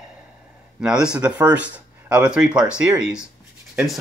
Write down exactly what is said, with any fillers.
Now this is the first of a three-part series. And so